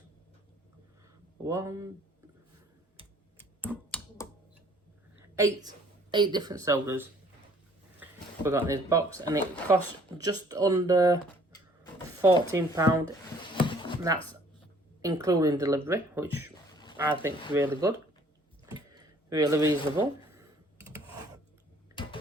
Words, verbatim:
One, eight, eight different sodas we got in this box, and it cost just under fourteen pounds. That's including delivery, which I think is really good, really reasonable.